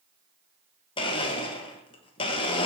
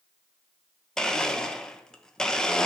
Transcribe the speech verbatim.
(no speech)